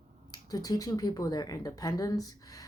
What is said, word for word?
to teaching people their independence,